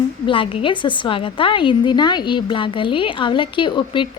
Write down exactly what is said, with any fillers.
ಬ್ಲಾಗಿಗೆ ಸುಸ್ವಾಗತ. ಇಂದಿನ ಈ ಬ್ಲಾಗಲ್ಲಿ ಅವಲಕ್ಕಿ ಉಪ್ಪಿಟ್ಟು